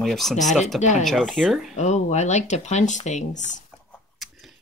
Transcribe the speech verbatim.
We have some that stuff to does. punch out here. Oh, I like to punch things.